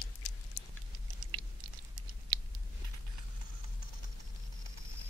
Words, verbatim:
(no speech)